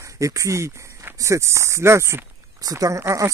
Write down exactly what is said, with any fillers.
Et puis, là, c'est un, un